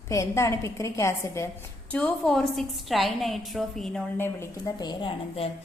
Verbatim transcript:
അപ്പം എന്താണ് picric acid? To four six ട്രൈനൈട്രോഫീനോളിനെ വിളിക്കുന്ന പേരാണെന്ത്?